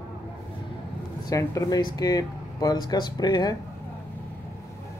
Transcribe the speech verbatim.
Centre में इसके pearls का स्प्रे है।